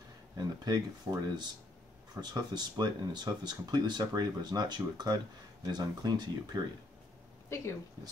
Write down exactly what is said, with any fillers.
and the pig, for it is for its hoof is split, and its hoof is completely separated, but is not chewed with cud, and is unclean to you, period. Thank you. Yes.